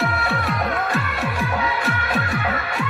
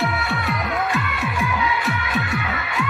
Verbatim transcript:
(no speech)